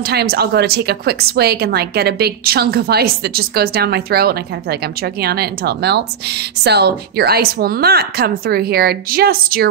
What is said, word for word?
Sometimes I'll go to take a quick swig and like get a big chunk of ice that just goes down my throat, and I kind of feel like I'm choking on it until it melts. So your ice will not come through here, just your